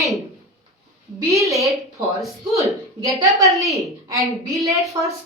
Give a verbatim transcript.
Be late for school. Get up early and be late for school.